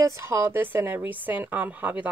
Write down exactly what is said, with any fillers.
just hauled this in a recent um Hobby